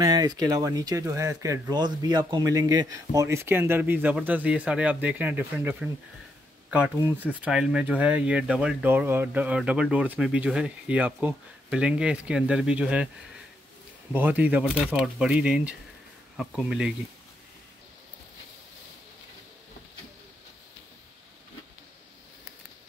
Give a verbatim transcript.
इसके अलावा नीचे जो है इसके ड्रॉज भी आपको मिलेंगे और इसके अंदर भी ज़बरदस्त ये सारे आप देख रहे हैं डिफरेंट डिफरेंट कार्टून्स स्टाइल में जो है ये डबल डोर डबल डोर्स में भी जो है ये आपको मिलेंगे। इसके अंदर भी जो है बहुत ही ज़बरदस्त और बड़ी रेंज आपको मिलेगी।